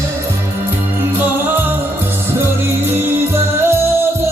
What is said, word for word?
(no speech)